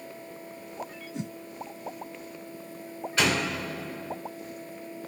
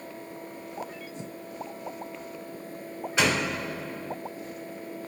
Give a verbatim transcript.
(no speech)